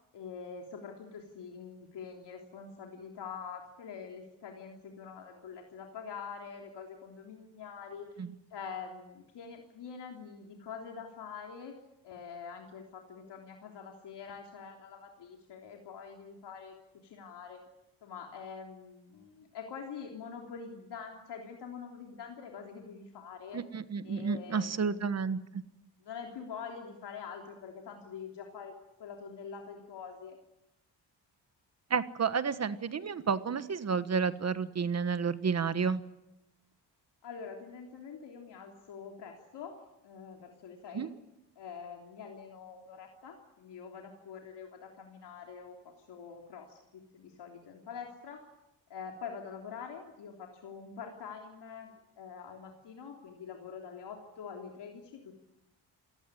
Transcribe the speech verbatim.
e soprattutto sì, impegni, responsabilità, tutte le, le scadenze che uno ha, le bollette da pagare, le cose condominiali, Mm. cioè pie- piena di, di cose da fare, eh, anche il fatto che torni a casa la sera e c'è la lavatrice e poi devi fare cucinare, insomma è, è quasi monopolizzante, cioè diventa monopolizzante le cose che devi Mm, mm, fare mm, mm, mm, e assolutamente. non hai più voglia di fare altro perché tanto devi già fare quella tonnellata di cose. Ecco, ad esempio, dimmi un po' come si svolge la tua routine nell'ordinario? Allora, tendenzialmente io mi alzo presto, eh, verso le sei, Mh-mh. eh, mi alleno un'oretta, quindi o vado a correre o vado a camminare o faccio CrossFit di solito in palestra, eh, poi vado a lavorare, io faccio un part-time eh, al mattino, quindi lavoro dalle otto alle tredici,